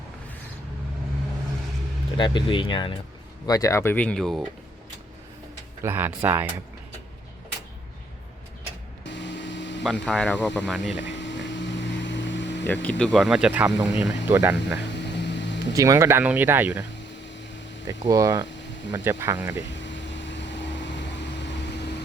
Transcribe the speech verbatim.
จะได้ไปลุยงานนะครับว่าจะเอาไปวิ่งอยู่ละหารทรายครับบ้านท้ายเราก็ประมาณนี้แหละเดี๋ยวคิดดูก่อนว่าจะทำตรงนี้ไหมตัวดันนะจริงๆมันก็ดันตรงนี้ได้อยู่นะแต่กลัวมันจะพังอะดิ